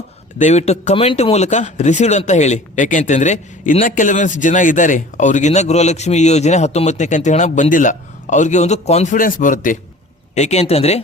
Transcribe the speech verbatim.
ದಯವಿಟ್ಟು ಕಮೆಂಟ್ ಮೂಲಕ ರಿಸೀವ್ಡ್ ಅಂತ ಹೇಳಿ. ಯಾಕೆಂತಂದ್ರೆ ಇನ್ನ ಕೆಲವೊಂದು ಜನ ಇದ್ದಾರೆ, ಅವ್ರಿಗಿನ್ನ ಗೃಹಲಕ್ಷ್ಮಿ ಯೋಜನೆ ಹತ್ತೊಂಬತ್ತನೇ ಕಂತಿನ ಹಣ ಬಂದಿಲ್ಲ. ಅವ್ರಿಗೆ ಒಂದು ಕಾನ್ಫಿಡೆನ್ಸ್ ಬರುತ್ತೆ. ಏಕೆ ಅಂತಂದ್ರೆ